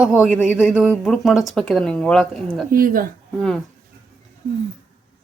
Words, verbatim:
ಹೋಗಿದೆ ಇದು ಇದು ಬುಡುಕ್ ಮಾಡಿಸ್ಬೇಕಿದೆ ನಿಂಗೆ ಒಳಗೆ ಹಿಂಗೆ ಈಗ ಹ್ಞೂ ಹ್ಞೂ